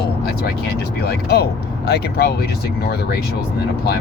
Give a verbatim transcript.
So I can't just be like, oh, I can probably just ignore the racials and then apply